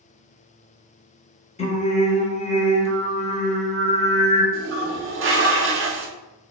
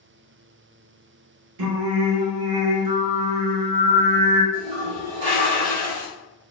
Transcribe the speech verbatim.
(no speech)